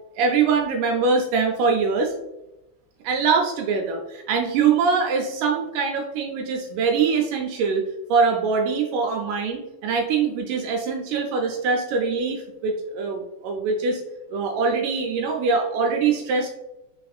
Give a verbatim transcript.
Everyone remembers them for years and laughs together. And humor is some kind of thing which is very essential for a body, for a mind, and I think which is essential for the stress to relief, which uh, uh, which is uh, already, you know, we are already stressed